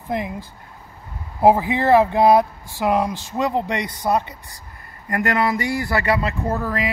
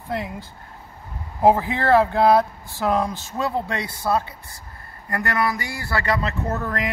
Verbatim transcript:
things. Over here I've got some swivel base sockets, and then on these I got my quarter inch